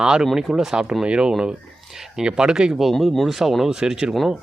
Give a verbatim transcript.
ஆறு மணிக்குள்ளே சாப்பிட்றணும் இரவு உணவு. நீங்கள் படுக்கைக்கு போகும்போது முழுசாக உணவு செரிச்சிருக்கணும்.